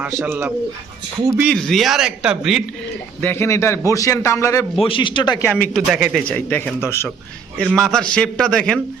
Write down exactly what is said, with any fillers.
মাশাআল্লাহ খুবই রেয়ার একটা ব্রিড। দেখেন এটার বর্ষিয়ান টামলারের বৈশিষ্ট্যটাকে আমি একটু দেখাইতে চাই। দেখেন দর্শক, এর মাথার শেপটা দেখেন।